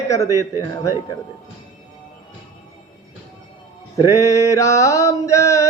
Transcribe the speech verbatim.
कर देते हैं, भय कर देते हैं। श्री राम जय।